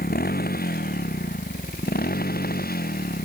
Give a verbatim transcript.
(no speech)